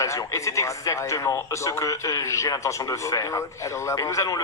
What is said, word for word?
Et c'est exactement ce que euh, j'ai l'intention de faire. Et nous allons le